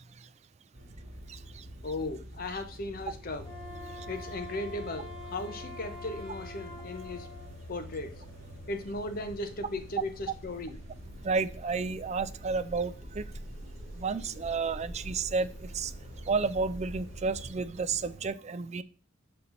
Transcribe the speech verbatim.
Oh, I have seen her stuff. It's incredible how she captures emotion in his portraits. It's more than just a picture, it's a story. Right, I asked her about it once, uh, and she said it's all about building trust with the subject and being.